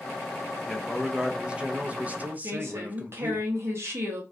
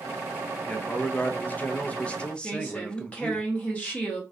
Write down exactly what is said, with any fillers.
Yet, all regard for his generals, we still sing when of complete... carrying his shield